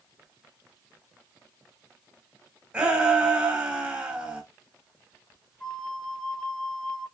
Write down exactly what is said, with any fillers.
(no speech)